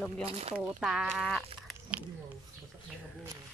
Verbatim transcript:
Log yung tuta.